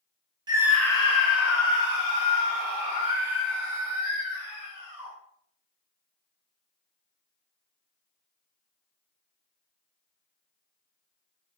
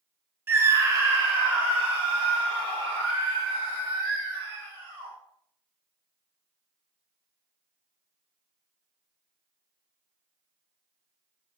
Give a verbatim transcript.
(no speech)